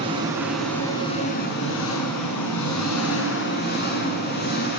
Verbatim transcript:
(no speech)